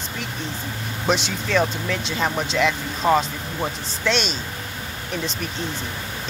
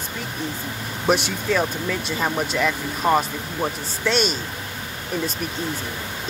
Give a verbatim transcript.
Speakeasy, but she failed to mention how much it actually cost if you want to stay in the Speakeasy.